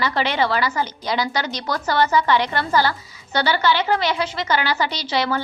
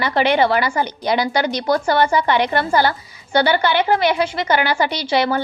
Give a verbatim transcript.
कडे रवाना झाले। यानंतर दीपोत्सवाचा कार्यक्रम झाला। सदर कार्यक्रम यशस्वी करण्यासाठी जयमल